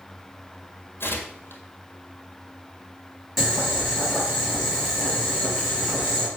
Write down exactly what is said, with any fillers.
(no speech)